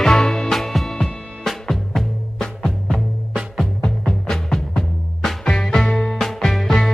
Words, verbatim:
(no speech)